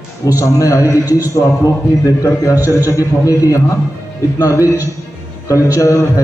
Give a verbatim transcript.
वो सामने आएगी चीज तो आप लोग भी देख करके आश्चर्यचकित होंगे कि यहाँ इतना रिच कल्चर है।